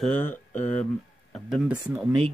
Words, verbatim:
Te ähm, ein bisschen Omega